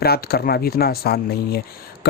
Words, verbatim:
प्राप्त करना भी इतना आसान नहीं है।